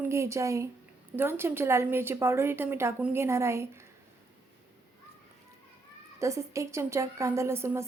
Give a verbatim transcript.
घ्यायचे आहे. दोन चमचे लाल मिरची पावडर इथं मी टाकून घेणार आहे. तसेच एक चमचा कांदा लसूण मसाला